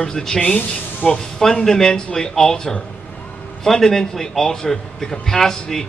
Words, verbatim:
The change will fundamentally alter, fundamentally alter the capacity